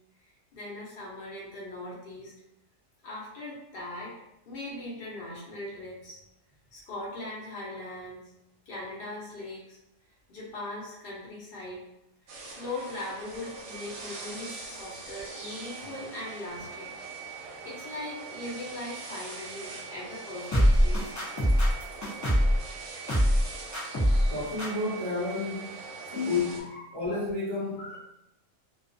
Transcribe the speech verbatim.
then a summer in the Northeast. After that, maybe international trips. Scotland's highlands, Canada's lakes, Japan's countryside. Slow travel would make memories softer, meaningful, and lasting. It's like living life finally at the perfect pace. Talking about travel would always become